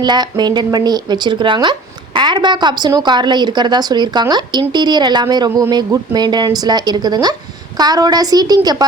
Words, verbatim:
Maintain பண்ணி வச்சுருக்குறாங்க. Air bag ஆப்ஷனும் காரில் இருக்கிறதா சொல்லியிருக்காங்க. இன்டீரியர் எல்லாமே ரொம்பவுமே குட் மெயின்டெனன்ஸில் இருக்குதுங்க. காரோட சீட்டிங் கெப்பா